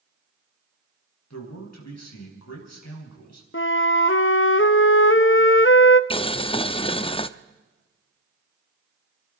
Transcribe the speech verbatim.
There were to be seen great scoundrels